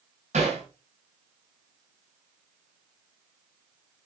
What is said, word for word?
(no speech)